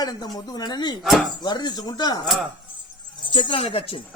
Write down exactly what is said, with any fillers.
ఎంత ముద్దుకున్నాడని వర్ణించుకుంటా చిత్రానికి వచ్చింది.